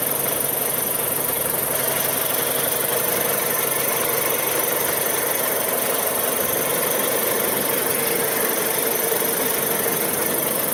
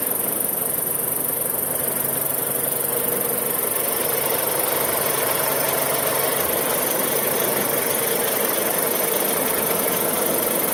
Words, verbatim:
(no speech)